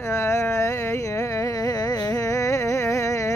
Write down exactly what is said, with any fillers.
(no speech)